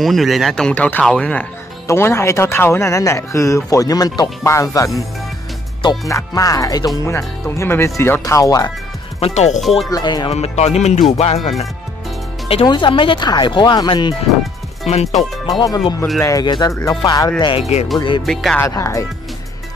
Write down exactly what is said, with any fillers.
นู้นอยู่เลยนะตรงเทาๆนั่นแหละตรงนั้นไอ้เทาๆนั่นนั่นแหละคือฝนนี่มันตกบานสันตกหนักมากไอ้ตรงนู้นน่ะตรงที่มันเป็นสีเทาๆอ่ะมันตกโคตรแรงอ่ะมันตอนที่มันอยู่บ้านสันน่ะไอ้ตรงที่จะไม่ได้ถ่ายเพราะว่ามันมันตกเพราะว่ามันลมมันแรงไงแล้วฟ้ามันแรงไงก็เลยไม่กล้าถ่าย